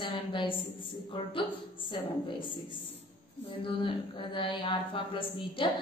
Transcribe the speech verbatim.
seven by six equal to seven by six. Alpha plus beta